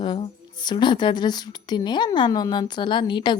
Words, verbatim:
ಸುಡೋದಾದರೆ ಸುಡ್ತೀನಿ. ನಾನು ಒಂದೊಂದು ಸಲ ನೀಟಾಗಿ